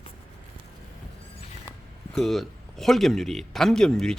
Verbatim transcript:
그 홀겹유리, 담겹유리